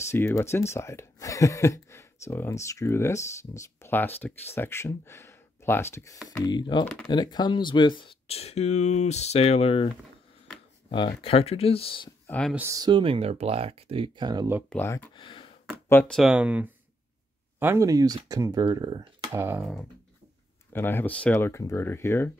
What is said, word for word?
see what's inside. So unscrew this, this plastic section, plastic feed. Oh, and it comes with two Sailor uh, cartridges. I'm assuming they're black. They kind of look black. But um, I'm going to use a converter. Uh, and I have a Sailor converter here.